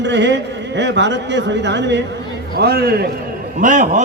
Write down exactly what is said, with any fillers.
रहे हैं भारत के संविधान में। और मैं